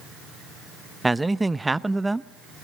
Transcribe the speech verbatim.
Has anything happened to them?